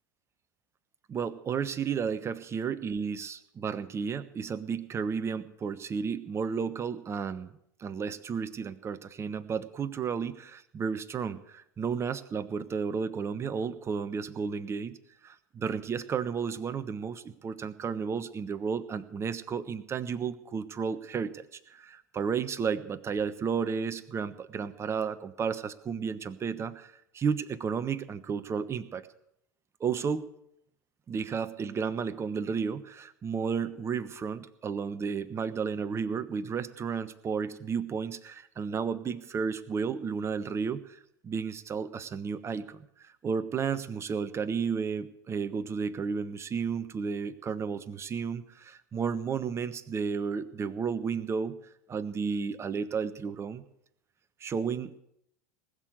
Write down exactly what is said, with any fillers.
Well, other city that I have here is Barranquilla. It's a big Caribbean port city, more local and, and less touristy than Cartagena, but culturally very strong. Known as La Puerta de Oro de Colombia, or Colombia's Golden Gate, Barranquilla's carnival is one of the most important carnivals in the world and UNESCO intangible cultural heritage. Parades like Batalla de Flores, Gran, Gran Parada, Comparsas, Cumbia, and Champeta, huge economic and cultural impact. Also, they have El Gran Malecón del Río, modern riverfront along the Magdalena River with restaurants, parks, viewpoints, and now a big Ferris wheel, Luna del Rio, being installed as a new icon. Other plans, Museo del Caribe, eh, go to the Caribbean Museum, to the Carnivals Museum, more monuments, the, the World Window and the Aleta del Tiburón, showing